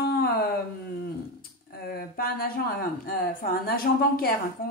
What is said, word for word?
euh, euh, pas un agent, enfin un, euh, un agent bancaire, un